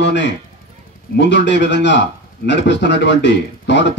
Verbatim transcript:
ముందుండే విధంగా నడిపిస్తున్నటువంటి తోట